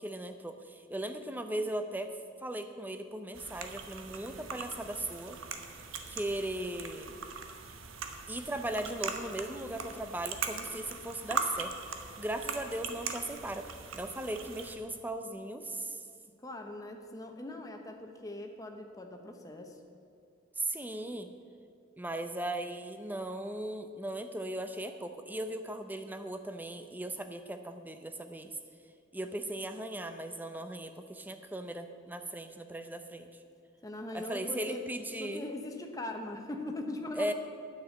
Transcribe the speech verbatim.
que ele não entrou. Eu lembro que uma vez eu até falei com ele por mensagem, eu falei, muita palhaçada sua, querer ir trabalhar de novo no mesmo lugar que eu trabalho, como se isso fosse dar certo. Graças a Deus não te aceitaram. Eu falei que mexi uns pauzinhos. Claro, né? Senão, não, é até porque pode, pode dar processo. Sim, mas aí não, não entrou e eu achei é pouco. E eu vi o carro dele na rua também e eu sabia que era o carro dele dessa vez. E eu pensei em arranhar, mas eu não arranhei porque tinha câmera na frente, no prédio da frente. Você não arranhou? Aí eu falei, porque, se ele pedir... Porque existe karma. É,